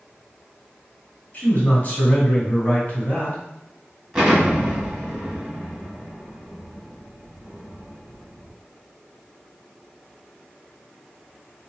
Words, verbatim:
She was not surrendering her right to that.